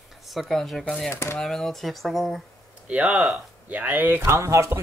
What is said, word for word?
Så kanskje du kan hjelpe meg med noen tips en gang? Ja, jeg kan hardt om